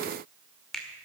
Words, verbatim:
(no speech)